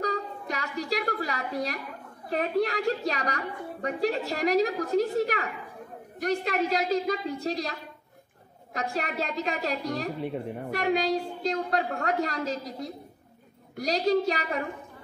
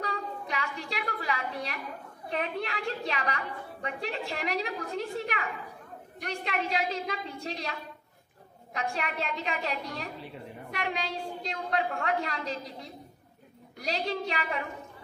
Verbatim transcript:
तो class teacher को बुलाती हैं, कहती हैं आखिर क्या बात, बच्चे ने छह महीने में कुछ नहीं सीखा जो इसका रिजल्ट इतना पीछे गया। कक्षा अध्यापिका कहती हैं, सर मैं इसके ऊपर बहुत ध्यान देती थी, लेकिन क्या करूं,